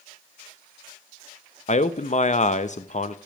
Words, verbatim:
I opened my eyes upon a